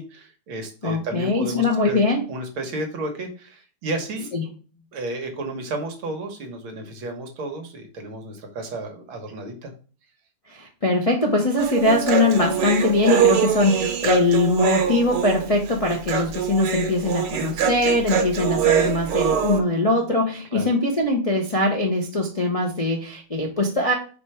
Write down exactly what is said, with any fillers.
este, también Okey, podemos suena muy hacer bien. una especie de trueque, y así, Sí. eh, economizamos todos y nos beneficiamos todos, y tenemos nuestra casa adornadita. Perfecto, pues esas ideas suenan bastante bien y creo que son el motivo perfecto para que los vecinos se empiecen a conocer, empiecen a saber más del uno del otro y se Claro. empiecen a interesar en estos temas de, eh, pues, ta